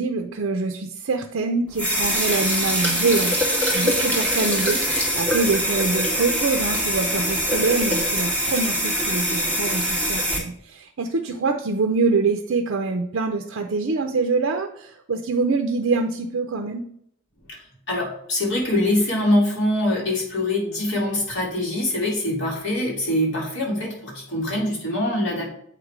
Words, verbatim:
que je suis certaine qu'il prendrait l'animal géant beaucoup pour s'amuser. Après, il essaie d'autres choses, hein, qui va faire des problèmes, mais c'est la première chose qu'il essaie de faire dans ce cercle. Est-ce que tu crois qu'il vaut mieux le laisser quand même plein de stratégies dans ces jeux-là, ou est-ce qu'il vaut mieux le guider un petit peu quand même? Alors, c'est vrai que laisser un enfant euh, explorer différentes stratégies, c'est vrai que c'est parfait, c'est parfait en fait pour qu'il comprenne justement l'adaptation